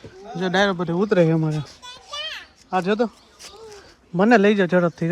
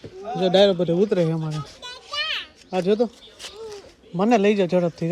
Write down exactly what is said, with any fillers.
જો ડાયરો બધે ઉતરે છે અમારે આ જો તો મને લઈ જાઓ ઝડપથી